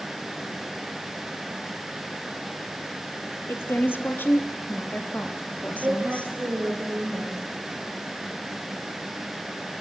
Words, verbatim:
It's when he's watching, not at all. For songs,